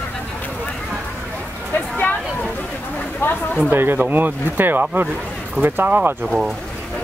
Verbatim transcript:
근데 이게 너무 밑에 와플 그게 작아가지고